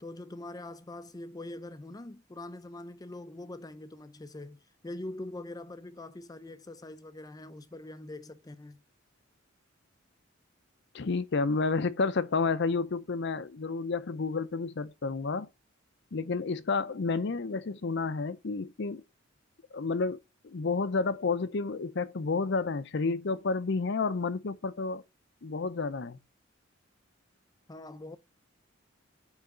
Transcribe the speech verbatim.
तो जो तुम्हारे आसपास ये कोई अगर हो ना पुराने जमाने के लोग, वो बताएंगे तुम अच्छे से। या यूट्यूब वगैरह पर भी काफी सारी एक्सरसाइज वगैरह हैं, उस पर भी हम देख सकते हैं। ठीक है, मैं वैसे कर सकता हूँ ऐसा, यूट्यूब पे मैं जरूर या फिर गूगल पे भी सर्च करूंगा। लेकिन इसका मैंने वैसे सुना है कि इसके मतलब बहुत ज्यादा पॉजिटिव इफेक्ट बहुत ज्यादा है, शरीर के ऊपर भी है और मन के ऊपर तो बहुत ज्यादा है। हाँ बहुत।